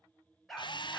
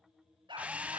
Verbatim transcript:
Ah!